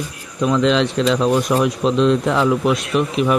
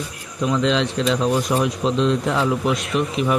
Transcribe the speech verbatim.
তোমাদের আজকে দেখাবো সহজ পদ্ধতিতে আলু পোস্ত কিভাবে